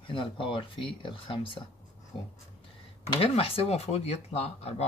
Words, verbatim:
هنا الباور في الخمسة اوم. من غير ما احسبه المفروض يطلع أربعة